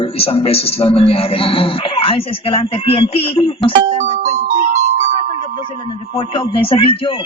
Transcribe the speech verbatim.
isang beses lang nangyari. Ayon sa Escalante P N P, noong September twenty-three, nakatanggap daw sila ng report kaugnay sa video.